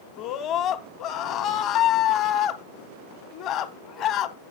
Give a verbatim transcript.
Oh! Ah! No! No!